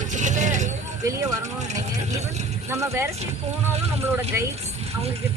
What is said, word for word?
வெளியே வரணும்னு நினைக்கிறேன். ஈவன் நம்ம வேறு ஸ்டேட் போனாலும் நம்மளோட கைட்ஸ் அவங்க